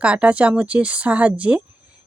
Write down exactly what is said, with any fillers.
কাঁটা চামচের সাহায্যে